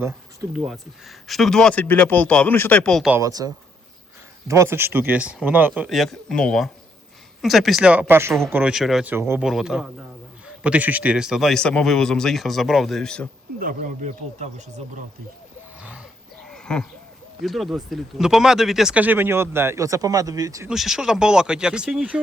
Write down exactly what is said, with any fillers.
Да? Штук двадцять. Штук двадцять біля Полтави. Ну, считай, Полтава це. двадцять штук є. Вона як нова. Ну, це після першого, коротше, цього оборота. Да, да, да. По тисяча чотириста, да? І самовивозом заїхав, забрав, де і все. Да, прямо біля Полтави, що забрати. Хм. Відро двадцять літрів. Ну, по медові ти скажи мені одне. Оце по медові. Ну, що ж там балакать? Як... Чи, чи нічого?